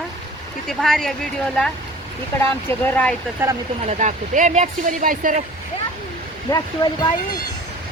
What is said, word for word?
किती भारी आहे व्हिडिओला. इकडं आमचे घर आहे तर चला मी तुम्हाला दाखवते. ए मॅक्सीवाली बाई सर, मॅक्सीवाली बाई